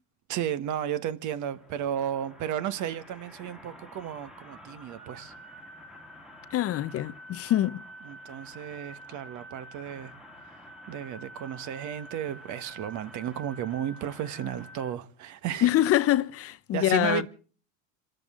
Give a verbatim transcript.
Sí, no, yo te entiendo, pero, pero no sé, yo también soy un poco como, como tímido, pues. Ah, ya. Entonces, claro, la parte de, de, de conocer gente, pues lo mantengo como que muy profesional todo. Y así me vi. Ya.